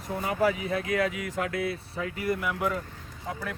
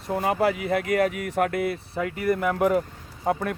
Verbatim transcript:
ਸੋਨਾ ਭਾਜੀ ਹੈਗੇ ਆ ਜੀ, ਸਾਡੇ ਸੁਸਾਇਟੀ ਦੇ ਮੈਂਬਰ, ਆਪਣੇ